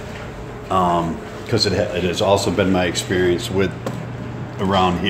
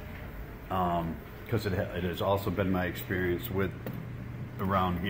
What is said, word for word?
Um, because it, it has also been my experience with around here.